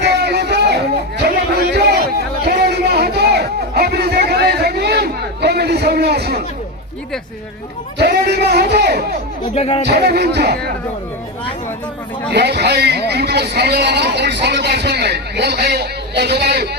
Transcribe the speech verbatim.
আপনি যেখানে থাকবেন কমিটির সামনে আসুন। কি দেখছেন ছেলেটি মাহাতো ছেলেগুঞ্জা ভাই দুটো সামনে আমার পরিশ্রমের দর্শন নেই ও ভাই ও ভাই